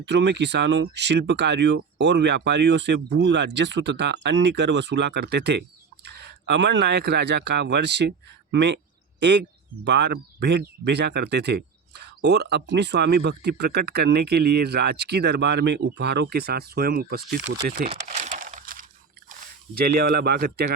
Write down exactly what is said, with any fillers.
क्षेत्रों में किसानों, शिल्पकारियों और व्यापारियों से भू राजस्व तथा अन्य कर वसूला करते थे। अमरनायक राजा का वर्ष में एक बार भेंट भेजा करते थे और अपनी स्वामी भक्ति प्रकट करने के लिए राजकीय दरबार में उपहारों के साथ स्वयं उपस्थित होते थे। जलियांवाला बाग हत्याकांड